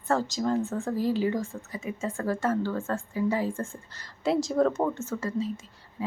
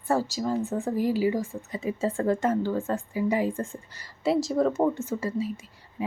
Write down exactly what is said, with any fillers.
साऊथची माणसं सगळी इडली डोसाच खातात, त्या सगळं तांदूळच असते आणि डाळीच असते, त्यांची बरं पोट सुटत नाही ते. आणि